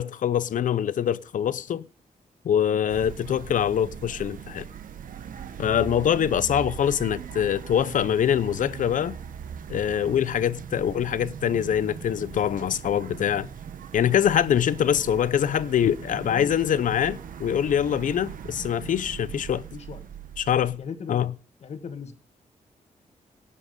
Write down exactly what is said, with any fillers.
تخلص منهم اللي تقدر تخلصه، وتتوكل على الله وتخش الامتحان. فالموضوع بيبقى صعب خالص انك ت- توفق ما بين المذاكرة بقى آه، والحاجات الت... والحاجات التانية، زي انك تنزل تقعد مع اصحابك بتاع. يعني كذا حد، مش انت بس والله، كذا حد يبقى عايز انزل معاه ويقول لي يلا بينا، بس ما فيش ما فيش وقت. مفيش وقت. مش هعرف. يعني انت بال... اه يعني انت بالنسبه